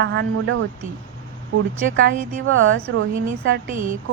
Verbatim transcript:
लहान मुलं होती. पुढचे काही दिवस रोहिणीसाठी खूप